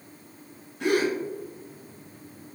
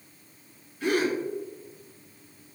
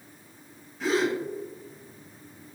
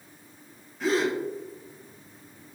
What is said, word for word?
(no speech)